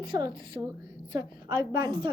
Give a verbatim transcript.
salatası bu. Ay ben